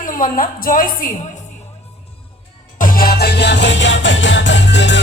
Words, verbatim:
വന്ന ജോയ്സിയും